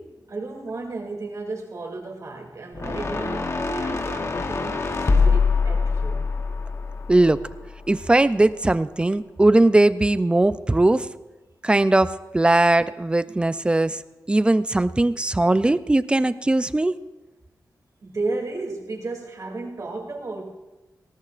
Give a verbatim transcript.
I don't want anything. I just follow the fact. I'm ready to look at you. Look, if I did something, wouldn't there be more proof? Kind of blood, witnesses, even something solid you can accuse me? There is. We just haven't talked about.